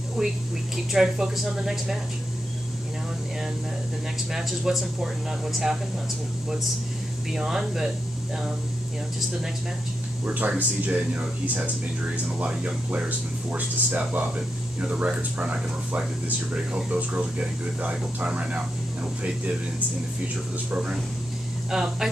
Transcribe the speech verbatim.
we we keep trying to focus on the next match, you know, and, and uh, the next match is what's important, not what's happened, not what's beyond, but um, you know, just the next match. We're talking to C J, and you know, he's had some injuries, and a lot of young players have been forced to step up, and you know, the record's probably not going to reflect it this year, but I hope those girls are getting good, valuable time right now, and will pay dividends in the future for this program. Um, I